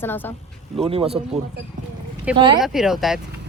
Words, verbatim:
नाव सांग. लोणी मसदपूर. हे पूर्ण फिरवतायत.